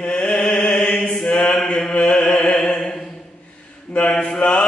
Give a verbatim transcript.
Dein Fleisch